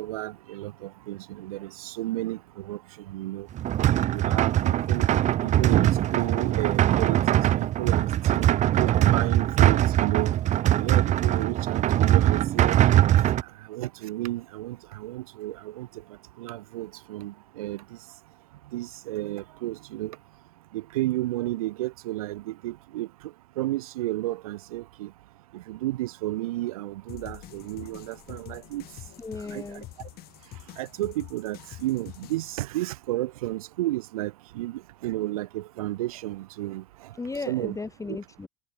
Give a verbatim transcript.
over a lot of things. You know, there is so many corruption. You know, you have even even in school uh, politics, like people are still buying votes. You know, a lot of people will reach out to you and say, "I want to win. I want. I want to. I want a particular vote from uh, this this uh, post." You know, they pay you money. They get to like they they, they pr- promise you a lot and say, "Okay, if you do this for me, I'll do that for you." You understand? Like it's I, I Yes. I tell people that you know this this corruption school is like you you know like a foundation to some Yeah, of the definitely.